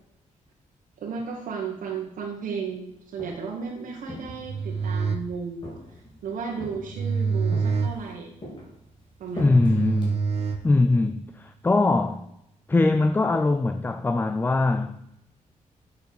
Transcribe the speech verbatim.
ส่วนมากก็ฟังฟังฟังเพลงส่วนใหญ่แต่ว่าไม่ไม่ค่อยได้ติดตามวงหรือว่าดูชื่อวงสักเท่าไหร่ประมาณอืนี้มอืมอืมก็เพลงมันก็อารมณ์เหมือนกับประมาณว่า